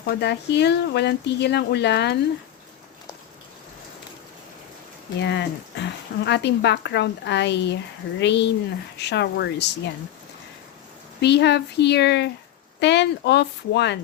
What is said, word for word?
O dahil walang tigil ang ulan, yan, ang ating background ay rain showers. Yan. We have here ten of wands.